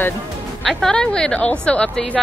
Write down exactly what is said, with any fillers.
I thought I would also update you guys